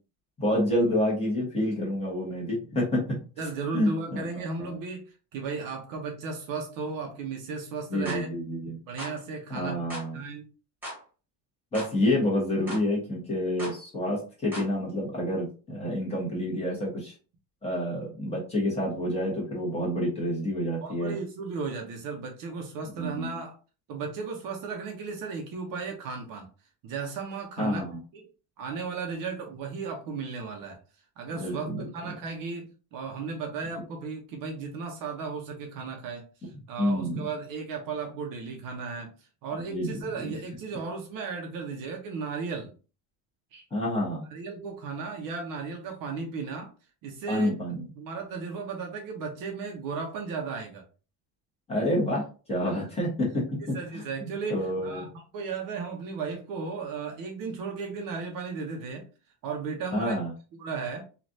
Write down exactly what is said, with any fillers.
बहुत जल्द दुआ कीजिए, फील करूंगा वो मैं भी। जस जरूर दुआ करेंगे हम लोग भी कि भाई आपका बच्चा स्वस्थ हो, आपकी मिसेज स्वस्थ जी रहे, जी जी जी जी। बढ़िया से खाना हाँ, खाएं। बस ये बहुत ज़रूरी है, क्योंकि स्वास्थ्य के बिना मतलब अगर इनकम्प्लीट या ऐसा कुछ अ, बच्चे के साथ हो जाए तो फिर वो बहुत बड़ी ट्रेजेडी हो जाती बहुत है। बड़ी इशू भी हो जाती है सर, बच्चे को स्वस्थ रहना। हम्म, तो बच्चे को स्वस्थ रखने के लिए सर एक ही उपाय है, खान पान। जैसा माँ हाँ खाना हाँ हाँ, खाएगी, आने वाला रिजल्ट वही आपको मिलने वाला है। अगर बिल्कुल स्वस्थ खाना बिल्कुल। खाएगी, अ, हमने बताया आपको भी कि भाई जितना सादा हो सके खाना खाए। अ, उसके हम्म, बाद एक एप्पल आपको डेली खाना है। और एक जी चीज सर, जी ये एक चीज और उसमें ऐड कर दीजिएगा कि नारियल, हाँ हाँ हाँ, नारियल को खाना या नारियल का पानी पीना। इससे पानी पानी। हमारा तजुर्बा बताता है कि बच्चे में गोरापन ज्यादा आएगा। अरे वाह, क्या बात है। जी सर, जी सर, एक्चुअली तो हमको याद है, हम अपनी वाइफ को अ, एक दिन छोड़ के एक दिन नारियल पानी देते थे। और बेटा हमारा हाँ, बूढ़ा है,